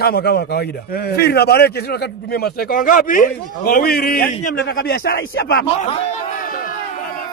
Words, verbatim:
kama kama kawaida. Eh. Fili na Bareki sisi tunataka tutumie maseka wangapi? Wawili. Yaani nyinyi mnataka biashara ishi hapa hapa.